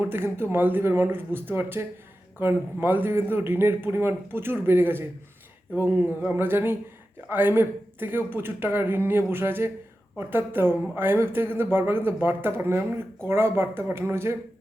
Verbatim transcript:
মুহূর্তে কিন্তু মালদ্বীপের মানুষ বুঝতে পারছে, কারণ মালদ্বীপে কিন্তু ঋণের পরিমাণ প্রচুর বেড়ে গেছে এবং আমরা জানি আইএমএফ থেকেও প্রচুর টাকা ঋণ নিয়ে বসে আছে। অর্থাৎ আইএমএফ থেকে কিন্তু বারবার কিন্তু বার্তা পাঠানো, এমন কড়া বার্তা পাঠানো হয়েছে